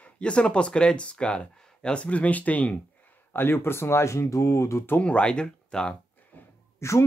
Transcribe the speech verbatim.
E a cena pós-créditos, cara, ela simplesmente tem ali o personagem do, do Tomb Raider, tá? Junto